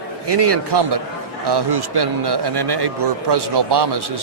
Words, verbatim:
Any incumbent uh, who's been uh, an enabler of President Obama's is